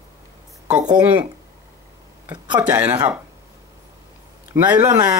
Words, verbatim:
ก็คงเข้าใจนะครับในละนา